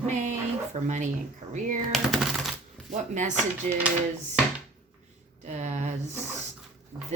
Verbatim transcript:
May for money and career. What messages does